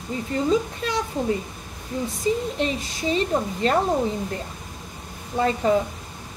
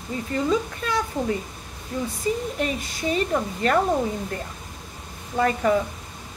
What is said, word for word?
If you look carefully, you'll see a shade of yellow in there, like a